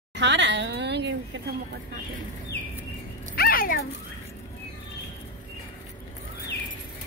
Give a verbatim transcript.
Thỏ đã ketemu ko sa atin. Alam.